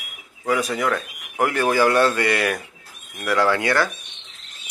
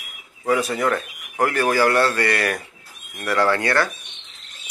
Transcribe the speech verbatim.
Bueno, señores, hoy les voy a hablar de, de la bañera